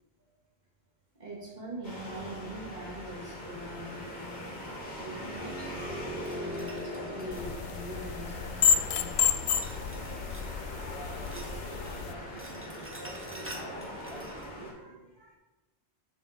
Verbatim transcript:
It's funny how many parallels there are between relationships between real and human connections.